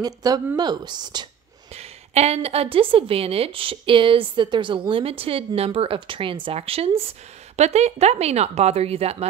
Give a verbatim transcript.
the most. And a disadvantage is that there's a limited number of transactions, but they, that may not bother you that much